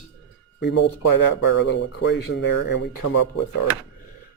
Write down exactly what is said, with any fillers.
We multiply that by our little equation there, and we come up with our